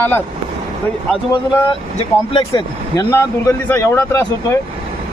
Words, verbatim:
आलात तर आजूबाजूला जे कॉम्प्लेक्स आहेत यांना दुर्गंधीचा एवढा त्रास होतोय